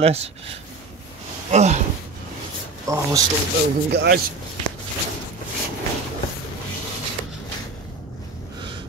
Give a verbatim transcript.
This. Oh, oh we're still moving, guys.